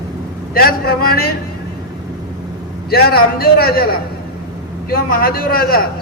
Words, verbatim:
त्याचप्रमाणे ज्या रामदेव राजाला किंवा महादेव राजा